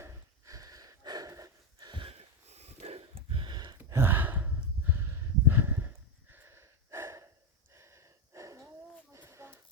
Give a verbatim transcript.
Ja.